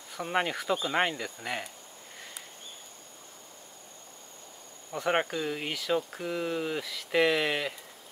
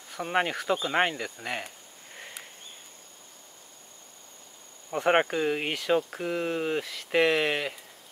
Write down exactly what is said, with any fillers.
そんなに太くないんですね。おそらく移植して